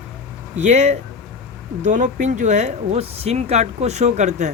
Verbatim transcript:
ये दोनों पिन जो है वो सिम कार्ड को शो करते हैं।